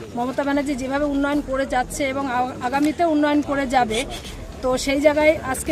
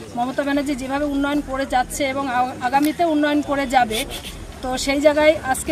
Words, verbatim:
মমতা ব্যানার্জি যেভাবে উন্নয়ন করে যাচ্ছে এবং আগামীতে উন্নয়ন করে যাবে, তো সেই জায়গায় আজকে